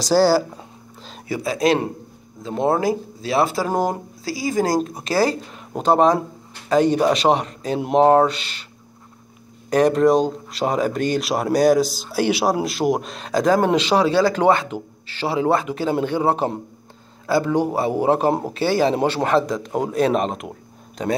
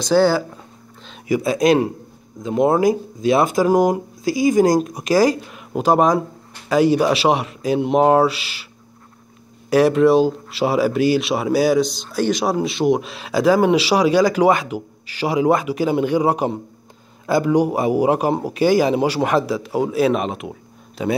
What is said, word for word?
مساء يبقى in the morning, the afternoon, the evening. اوكي. وطبعا اي بقى شهر in March, April شهر ابريل، شهر مارس، اي شهر من الشهور. ادام ان الشهر جالك لوحده، الشهر لوحده كده من غير رقم قبله او رقم اوكي يعني مش محدد، اقول in على طول. تمام.